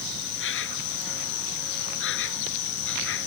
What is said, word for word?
(no speech)